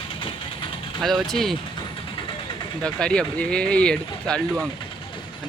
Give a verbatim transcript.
அதை வச்சு இந்த கறி அப்படியே எடுத்து அள்ளுவாங்க.